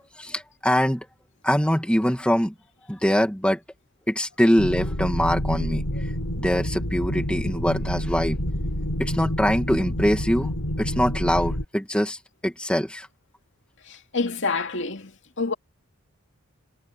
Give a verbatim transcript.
And I'm not even from there, but it still left a mark on me. There's a purity in Vardha's vibe. It's not trying to impress you, it's not loud, it's just itself. Exactly.